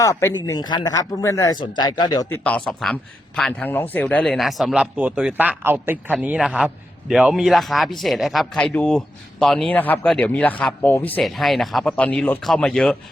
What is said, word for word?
ก็เป็นอีกหนึ่งคันนะครับเพื่อนๆใครสนใจก็เดี๋ยวติดต่อสอบถามผ่านทางน้องเซลได้เลยนะสำหรับตัว Toyota Altis คันนี้นะครับเดี๋ยวมีราคาพิเศษนะครับใครดูตอนนี้นะครับก็เดี๋ยวมีราคาโปรพิเศษให้นะครับเพราะตอนนี้รถเข้ามาเยอะ